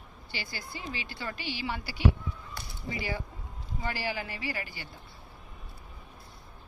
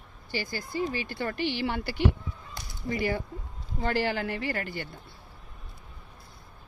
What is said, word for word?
చేసేసి వీటితోటి ఈ మంత్కి వీడియో వడియాలు అనేవి రెడీ చేద్దాం.